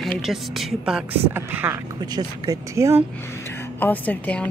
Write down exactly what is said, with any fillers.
Okay, just two bucks a pack, which is a good deal. Also down